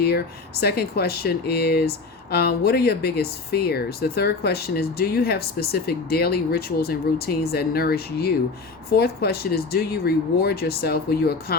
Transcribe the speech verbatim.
year. Second question is, um, what are your biggest fears? The third question is, do you have specific daily rituals and routines that nourish you? Fourth question is, do you reward yourself when you accomplish